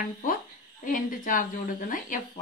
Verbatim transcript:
and for end charge കൊടുക്കുന്ന F one.